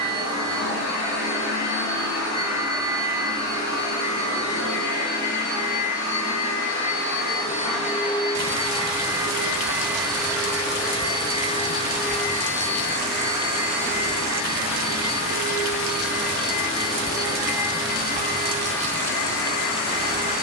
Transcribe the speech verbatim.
(no speech)